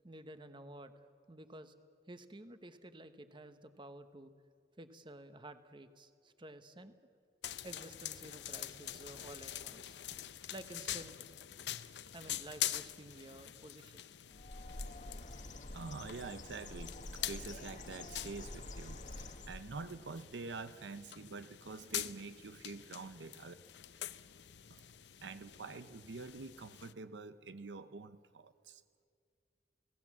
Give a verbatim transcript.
needed an award because his team tasted like it has the power to fix uh, heartbreaks, stress, and existential crisis uh, all at once. Like instant, I mean, life risking uh, position. Uh, yeah, exactly. Faces like that stays with you. And not because they are fancy, but because they make you feel grounded uh, and quite weirdly comfortable in your own thoughts.